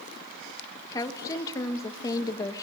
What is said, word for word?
Couched in terms of vain devotion.